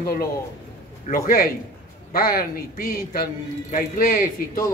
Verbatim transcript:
Los, los gays van y pintan la iglesia y todo.